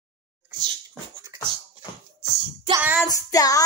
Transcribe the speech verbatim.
Dance, dance.